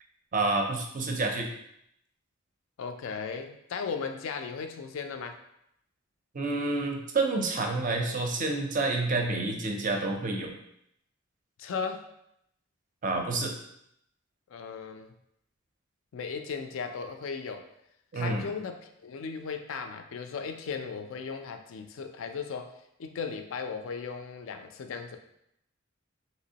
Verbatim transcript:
呃，不是不是家具。OK，在我们家里会出现的吗？嗯，正常来说，现在应该每一间家都会有。车，啊、不是。嗯，每一间家都会有，它用的嗯，频率会大吗？比如说一天我会用它几次，还是说一个礼拜我会用两次这样子？